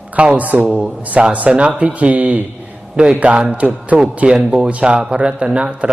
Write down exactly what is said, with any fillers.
เข้าสู่ศาสนพิธีด้วยการจุดธูปเทียนบูชาพระรัตนตรัย